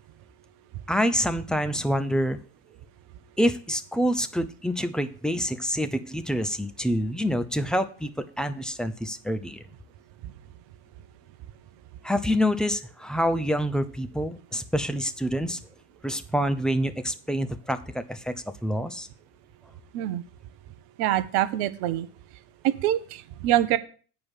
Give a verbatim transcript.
I sometimes wonder if schools could integrate basic civic literacy to, you know, to help people understand this earlier. Have you noticed how younger people, especially students, respond when you explain the practical effects of laws? Hmm. Yeah, definitely. I think younger